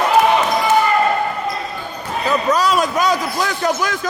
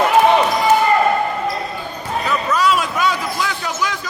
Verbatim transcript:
Go, bro, let's go, the Blisco, Blisco.